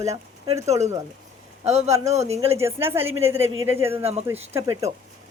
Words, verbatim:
എടുത്തോളൂ എന്ന് പറഞ്ഞു. അപ്പോൾ പറഞ്ഞു, നിങ്ങൾ ജസ്ന സലീമിനെതിരെ വീഡിയോ ചെയ്തത് നമുക്ക് ഇഷ്ടപ്പെട്ടോ?